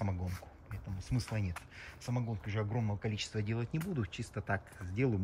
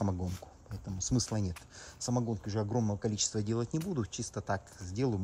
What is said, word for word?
самогонку. Поэтому смысла нет. Самогонку же огромного количества делать не буду. Чисто так сделаю.